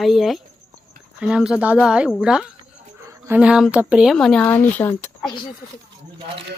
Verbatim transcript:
आई आहे आणि आमचा दादा आहे उघडा आणि हा आमचा प्रेम आणि हा निशांत.